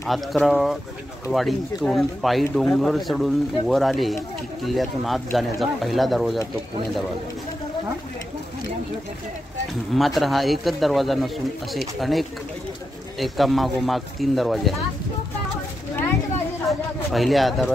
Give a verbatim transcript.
आतकरवाडीतून पायी डोंगर चढून वर आले की किल्ल्यातून आत जाण्याचा पहिला दरवाजा तो पुणे दरवाजा। मात्र हा एकच दरवाजा नसून असे अनेक एका मागोमाग तीन दरवाजे आहेत। पहिल्या दरवाजा